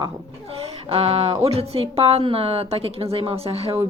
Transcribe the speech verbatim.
Отже, цей пан, так як він займався геобіологією,